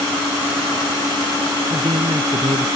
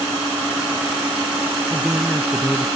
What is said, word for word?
Bien, Querido.